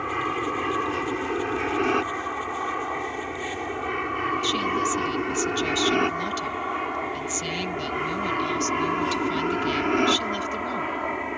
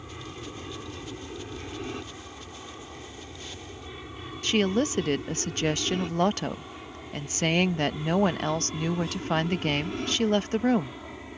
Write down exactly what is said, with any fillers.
She elicited a suggestion of Lotto, and saying that no one else knew where to find the game, she left the room.